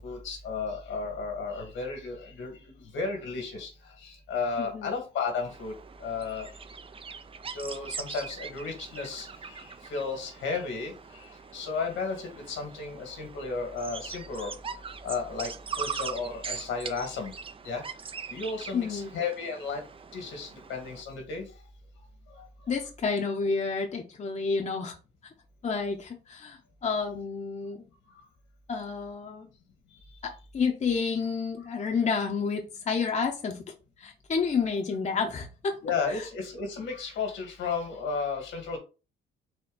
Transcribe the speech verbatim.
foods uh, are, are, are are very de- de- very delicious. Uh, I Mhm. love Padang food, uh, though sometimes the richness feels heavy. So I balance it with something uh, simpler, uh, simpler, uh, like pecel or a sayur asam. Yeah. Do you also mix Mhm. heavy and light dishes depending on the day? This kind of weird, actually, you know, like um, uh, uh, eating rendang with sayur asam. Can you imagine that? Yeah, it's it's it's a mix roasted from uh, Central